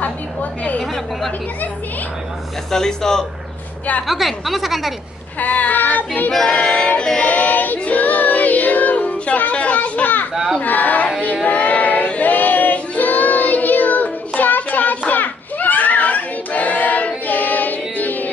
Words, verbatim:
Happy birthday. Déjalo pongo aquí. ¿Ya está listo? Ya. Ok, vamos a cantarle. Happy birthday to you. Cha, cha, cha. Happy birthday to you. Cha, cha, cha.